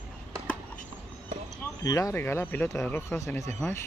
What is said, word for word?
Larga la pelota de Rojas en ese smash.